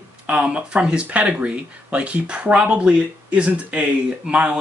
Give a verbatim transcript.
um, from his pedigree, like he probably isn't a mile